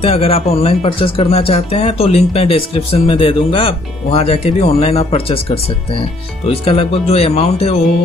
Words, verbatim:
अगर आप online purchase करना चाहते हैं तो लिंक मैं डिस्क्रिप्शन में दे दूंगा, वहां जाके भी ऑनलाइन आप परचेस कर सकते हैं। तो इसका लगभग जो अमाउंट है वो